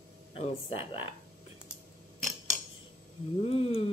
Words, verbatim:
Ang sarap. Mmm.